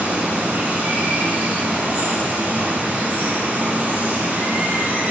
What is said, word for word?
(no speech)